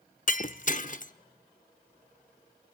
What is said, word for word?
(no speech)